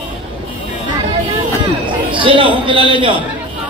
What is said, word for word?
Sila kung kilala nyo.